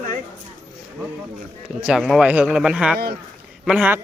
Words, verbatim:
ขึ้นจากมาไหวเฮิงแล้วมันฮักมันฮัก